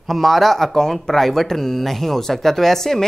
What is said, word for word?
हमारा account private नहीं हो सकता। तो ऐसे में